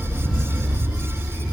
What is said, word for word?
(no speech)